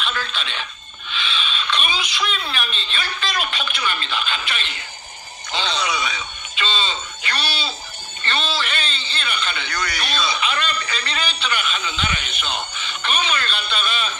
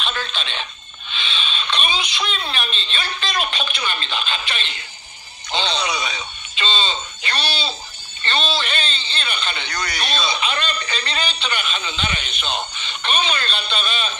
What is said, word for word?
팔월 달에 금 수입량이 십 배로 폭증합니다. 갑자기. 어느 나라가요? 저 유 유에이이라 하는 유아랍에미레이트라 하는 나라에서 금을 갖다가